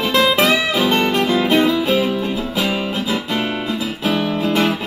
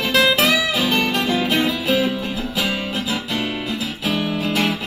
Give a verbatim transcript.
(no speech)